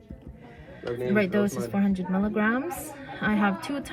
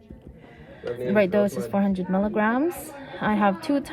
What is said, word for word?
Right, dose is four hundred milligrams. I have two